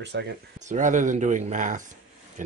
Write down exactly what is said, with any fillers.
for a second. So rather than doing math in